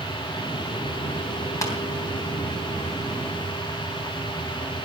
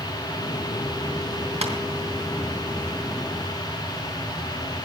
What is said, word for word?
(no speech)